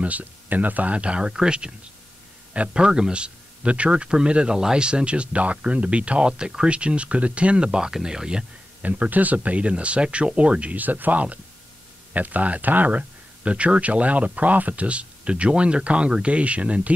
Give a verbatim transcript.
and the Thyatira Christians. At Pergamos, the church permitted a licentious doctrine to be taught that Christians could attend the Bacchanalia and participate in the sexual orgies that followed. At Thyatira, the church allowed a prophetess to join their congregation and teach